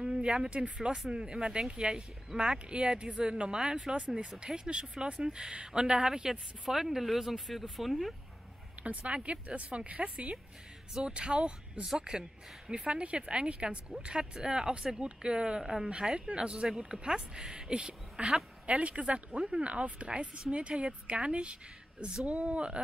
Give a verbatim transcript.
Ja, mit den Flossen immer denke, ja, ich mag eher diese normalen Flossen, nicht so technische Flossen. Und da habe ich jetzt folgende Lösung für gefunden. Und zwar gibt es von Cressy so Tauchsocken. Und die fand ich jetzt eigentlich ganz gut, hat äh, auch sehr gut gehalten, also sehr gut gepasst. Ich habe ehrlich gesagt unten auf dreißig Meter jetzt gar nicht so